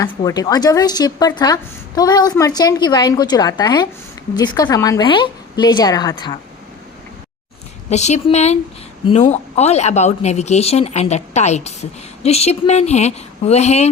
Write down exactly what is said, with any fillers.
Transporting. और जब वह शिप पर था तो वह उस मर्चेंट की वाइन को चुराता है जिसका सामान वह ले जा रहा था। The Shipman know all about navigation and the tides. जो शिपमैन है वह